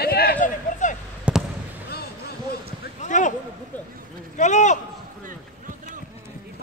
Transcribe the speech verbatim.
Go! Go!